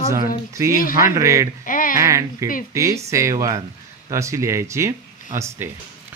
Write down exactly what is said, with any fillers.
Thousand three hundred and fifty सेवन तर अशी लिहायची असते.